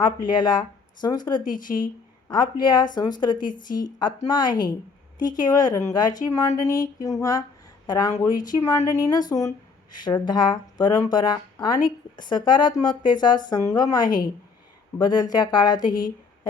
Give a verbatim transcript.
आपल्याला संस्कृतीची आपल्या संस्कृतीची आत्मा आहे. ती केवळ रंगाची मांडणी किंवा रांगोळीची मांडणी नसून श्रद्धा, परंपरा आणि सकारात्मकतेचा संगम आहे. बदलत्या काळातही